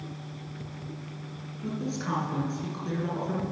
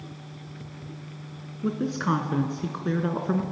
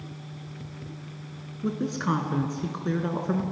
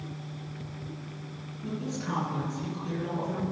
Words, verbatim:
With this confidence he cleared out from